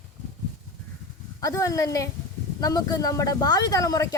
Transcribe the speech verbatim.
അതുപോലെ തന്നെ നമുക്ക് നമ്മുടെ ഭാവി തലമുറയ്ക്ക്